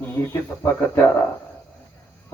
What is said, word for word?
ನೀತಿ ತಪ್ಪಾಕತ್ಯಾರ.